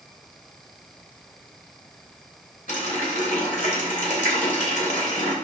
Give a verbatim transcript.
(no speech)